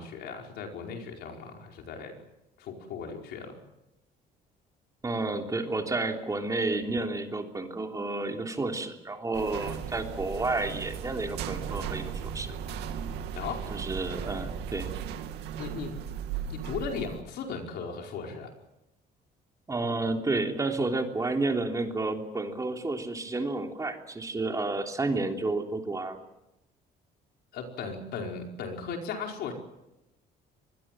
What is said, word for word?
学啊？是在国内学校吗？还是在出出国留学了？嗯，对，我在国内念了一个本科和一个硕士，然后在国外也念了一个本科和一个硕士，然后就是嗯，对，你你你读了两次本科和硕士啊？嗯，对，但是我在国外念的那个本科和硕士时间都很快，其实呃三年就都读完了。呃，本本本科加硕